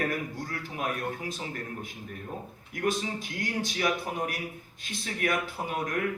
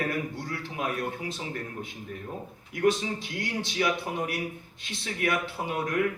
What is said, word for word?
는 물을 통하여 형성되는 것인데요. 이것은 긴 지하 터널인 히스기야 터널을